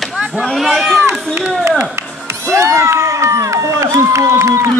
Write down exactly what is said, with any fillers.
Больная пенсия! Очень сложно, очень сложный трюк.